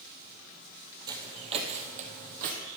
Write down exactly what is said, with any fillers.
(no speech)